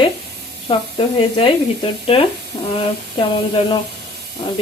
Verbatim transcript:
শক্ত হয়ে যায় ভিতরটা, কেমন যেন